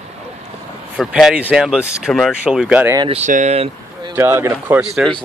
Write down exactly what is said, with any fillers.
for Patty Zamba's commercial. We've got Anderson, Doug, and of course there's